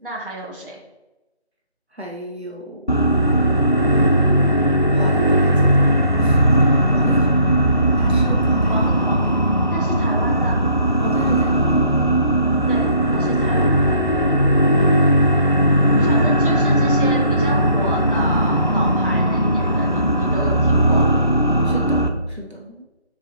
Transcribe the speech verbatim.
那还有谁？还有华人的名字王力宏，那是台湾的，我真的对，那是台湾的。反正就是这些比较火的老牌的一点的，你你都有听过？是的，是的。